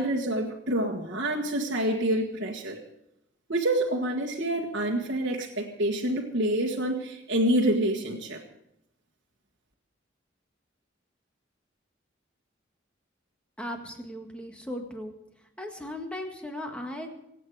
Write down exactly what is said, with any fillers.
unresolved trauma and societal pressure, which is honestly an unfair expectation to place on any relationship. Absolutely, so true. And sometimes, you know, I